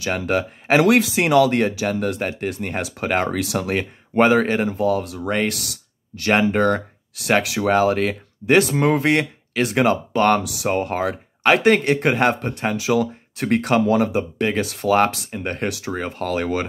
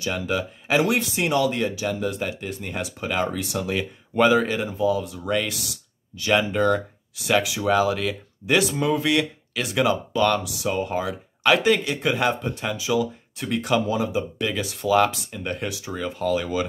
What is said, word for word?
agenda. And we've seen all the agendas that Disney has put out recently, whether it involves race, gender, sexuality. This movie is gonna bomb so hard. I think it could have potential to become one of the biggest flops in the history of Hollywood.